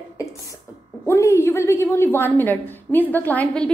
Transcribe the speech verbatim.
it's only, you will be given only one minute, means the client will be